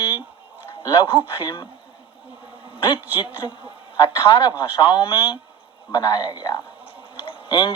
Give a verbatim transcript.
लघु फिल्म वृत्तचित्र अठारह भाषाओं में बनाया गया।